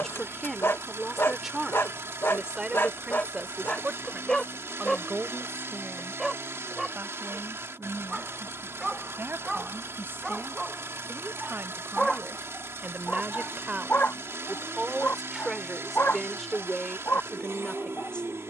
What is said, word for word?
pretend have lost their charm in the sight of the princess's footprint on the golden sand sparkling beneath. Thereupon he stamped three times upon the earth, and the magic palace with all its treasures vanished away into the nothingness.